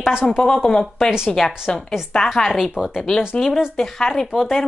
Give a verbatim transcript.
Pasa un poco como Percy Jackson, está Harry Potter. Los libros de Harry Potter